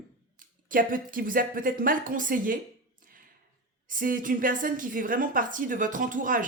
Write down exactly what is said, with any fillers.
qui, a peut, qui vous a peut-être mal conseillé. C'est une personne qui fait vraiment partie de votre entourage.